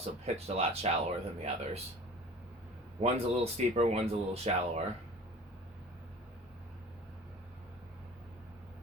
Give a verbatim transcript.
also pitched a lot shallower than the others. One's a little steeper, one's a little shallower.